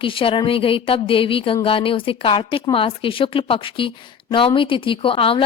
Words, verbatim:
की शरण में गई, तब देवी गंगा ने उसे कार्तिक मास के शुक्ल पक्ष की नवमी तिथि को आंवला